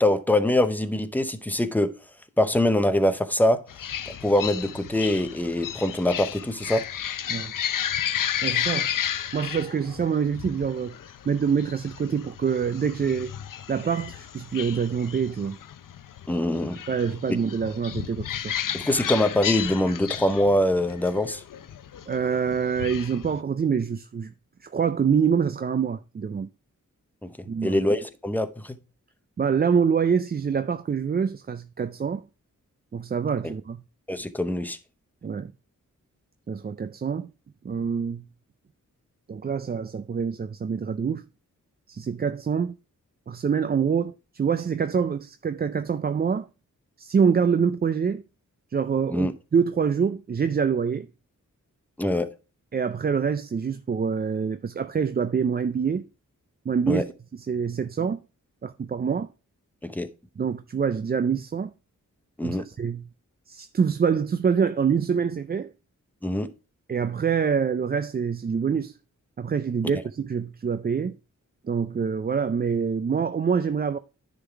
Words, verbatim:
t'auras une meilleure visibilité si tu sais que par semaine on arrive à faire ça pour pouvoir mettre de côté et, et prendre ton appart et tout, c'est ça? Ouais. Ouais, c'est ça. Moi, je pense que c'est ça mon objectif, genre euh, mettre, mettre assez de côté pour que dès que j'ai l'appart, je puisse directement payer, tu vois. Hmm. Je ne vais pas Et- demander l'argent à côté pour tout ça. Est-ce que c'est comme à Paris, ils te demandent deux trois mois euh, d'avance? Euh, ils n'ont pas encore dit, mais je, je, je crois que minimum, ça sera un mois qu'ils demandent. Ok. Et les Minimum. loyers, c'est combien à peu près? Bah, là, mon loyer, si j'ai l'appart que je veux, ce sera quatre cents. Donc ça va, tu Ouais. vois. Euh, C'est comme nous ici. Ouais, ça sera quatre cents. Hum, donc là, ça, ça pourrait, ça, ça m'aidera de ouf. Si c'est quatre cents par semaine, en gros, tu vois, si c'est quatre cents, quatre cents par mois, si on garde le même projet, genre euh, au Hmm. deux trois jours, j'ai déjà le loyer. Ouais, ouais. Et après, le reste, c'est juste pour. euh, parce qu'après, je dois payer mon M B A. Mon M B A, Ouais. c'est c'est sept cents par, par mois. Ok. Donc, tu vois, j'ai déjà mille cent. Donc, ça, Mhm. c'est. Si tout se passe, tout se passe bien, en une semaine, c'est fait. Mhm. Et après, le reste, c'est c'est du bonus. Après, j'ai des dettes Ok. aussi que je, que je dois payer. Donc, euh, voilà. Mais moi, au moins, j'aimerais avoir